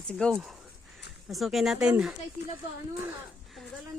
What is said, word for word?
Let's go. Pasukin natin. Sila ba? Ano nga? Tanggalan